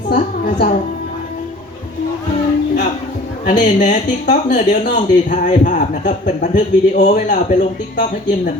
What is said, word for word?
ซะนะเจ้าครับอันนี้แหน ติ๊กต็อก เนอะเดี๋ยวน้องที่ถ่ายภาพนะครับเป็นบันทึกวิดีโอไว้แล้วไปลง ติ๊กต็อก ให้จิ้มนะครับ